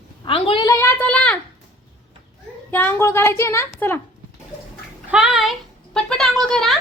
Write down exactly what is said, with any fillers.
आंघोळीला या चला. या आंघोळ करायची आहे ना, चला. हाय, पटपट आंघोळ करा.